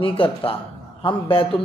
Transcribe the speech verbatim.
नहीं करता। हम बैतुल